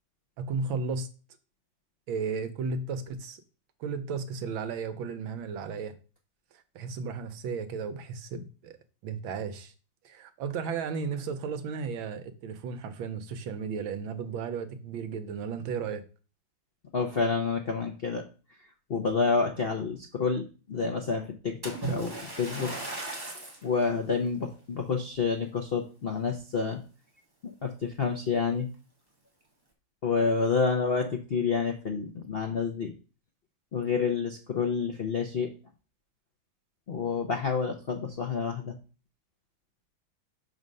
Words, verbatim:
اكون خلصت آه، كل التاسكس كل التاسكس اللي عليا وكل المهام اللي عليا. بحس براحة نفسية كده، وبحس ب- بانتعاش. اكتر حاجة يعني نفسي اتخلص منها هي التليفون حرفيا والسوشيال ميديا، لانها بتضيع لي وقت كبير جدا. ولا انت ايه رأيك؟ اه فعلا انا كمان كده، وبضيع وقتي على السكرول زي مثلا في التيك توك او في الفيسبوك. ودايما بخ- بخش نقاشات مع ناس ما بتفهمش يعني، وبضيع انا وقت كتير يعني في ال... مع الناس دي، وغير السكرول اللي في اللاشيء. وبحاول اتخلص واحدة واحدة.